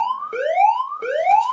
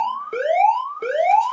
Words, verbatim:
(no speech)